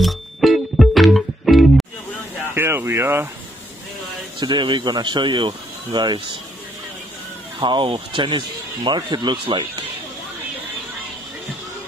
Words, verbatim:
Here we are. Today we're gonna show you guys how Chinese market looks like.